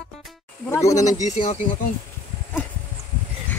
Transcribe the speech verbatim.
Nagawa na ng G C ang aking account.